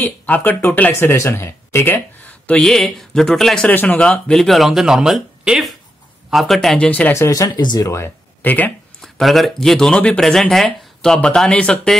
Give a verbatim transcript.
आपका total acceleration है, ठीक है। तो ये जो टोटल एक्सेलरेशन होगा will be along the normal if आपका टेंजेंशियल एक्सेलरेशन इज जीरो है, ठीक है। पर अगर ये दोनों भी प्रेजेंट है तो आप बता नहीं सकते